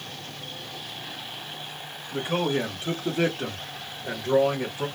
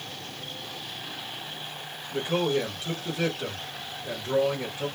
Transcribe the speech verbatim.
The Kohen took the victim and drawing it from